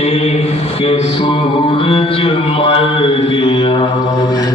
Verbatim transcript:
कि सूरज मर गया।